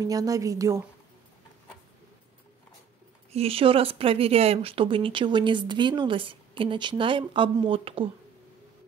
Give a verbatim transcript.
меня на видео. Еще раз проверяем, чтобы ничего не сдвинулось, и начинаем обмотку.